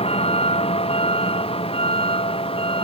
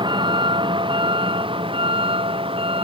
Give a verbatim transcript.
(no speech)